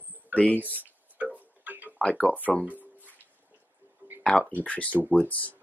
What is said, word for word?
These I got from out in Crystal Woods.